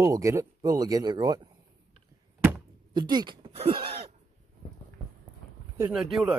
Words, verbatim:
We'll get it. We'll get it right. The dick. There's no dildo.